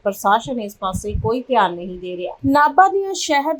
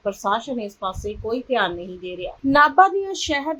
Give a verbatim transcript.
ਪ੍ਰਸ਼ਾਸਨ ਇਸ ਪਾਸੇ ਕੋਈ ਧਿਆਨ ਨਹੀਂ ਦੇ ਰਿਹਾ। ਨਾਭਾ ਦੀਆਂ ਸ਼ਹਿਰ